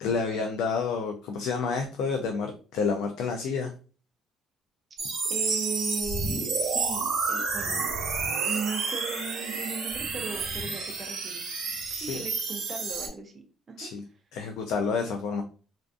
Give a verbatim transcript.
le habían dado, ¿cómo se llama esto? De, muer- de la muerte en la silla. Eh, sí, eh, bueno, no me acuerdo muy bien el nombre, pero, pero sé a qué te refieres. Sí, Sí, electrocutarlo o algo así. Ajá. sí, ejecutarlo de esa forma.